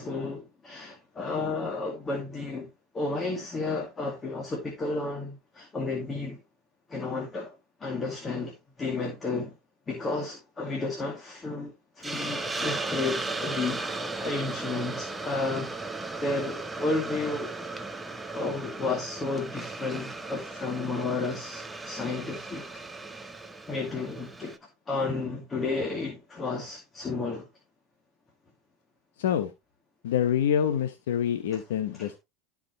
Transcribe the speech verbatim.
So, uh, but the why is a, a philosophical on, or maybe cannot understand the method because we does not fully separate the ancients. Uh, their worldview um, was so different uh, from our scientific materialistic, and today it was symbolic. So, the real mystery isn't the